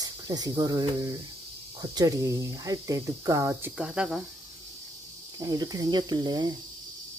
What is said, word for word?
그래서 이거를 겉절이 할 때 넣을까 어찌까 하다가 그냥 이렇게 생겼길래